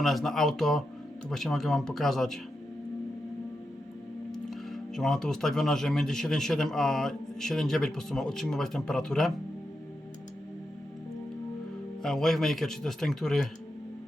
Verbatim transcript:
Ona jest na auto, to właśnie mogę Wam pokazać, że mam to ustawione, że między siedem przecinek siedem a siedem przecinek dziewięć po prostu ma utrzymywać temperaturę. Wavemaker, czyli to jest ten, który